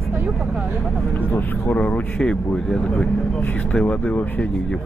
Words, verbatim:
Стою пока, я потом... Тут скоро ручей будет, я такой чистой воды вообще нигде.